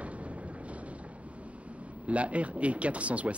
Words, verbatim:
La R E quatre cent soixante